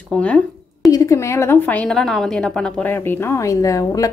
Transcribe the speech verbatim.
வச்சுக்கோங்க. இதுக்கு மேலே தான் ஃபைனலாக நான் வந்து என்ன பண்ண போகிறேன் அப்படின்னா இந்த உருளை